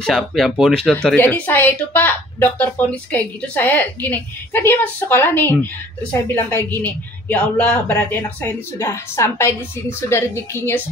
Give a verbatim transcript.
Siapa yang vonis dokter itu? Jadi saya itu Pak, dokter vonis kayak gitu, saya gini, kan dia masuk sekolah nih, hmm. terus saya bilang kayak gini, ya Allah berarti anak saya ini sudah sampai di sini, sudah rezekinya